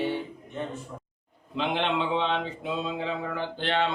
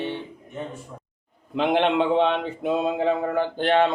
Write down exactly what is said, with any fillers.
मंगलम भगवान विष्णु मंगलम गरुड़ध्वजा